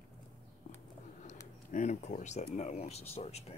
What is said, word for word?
And of course that nut wants to start spinning.